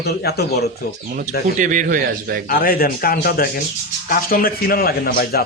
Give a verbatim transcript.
এত বড় চোখ মনে হচ্ছে ফুটে বের হয়ে আসবে। আর এই দেন কানটা দেখেন, কাস্টমার কিনার লাগে না ভাই।